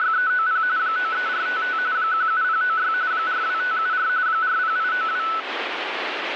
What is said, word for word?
(no speech)